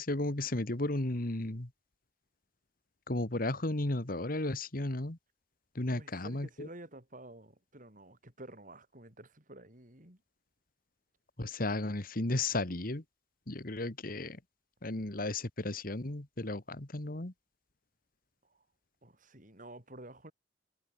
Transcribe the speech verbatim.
sido como que se metió por un, como por abajo de un inodoro, algo así, ¿o no? De una Puede ser cama, que sí lo creo. haya tapado, pero no, qué perro asco meterse por ahí. O sea, con el fin de salir, yo creo que en la desesperación te lo aguantan, ¿no? Oh, sí, no, por debajo